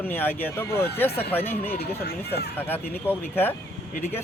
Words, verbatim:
ni agi to bo chesa khwaini hini irrigation minister thaka tini kok rikha irrigation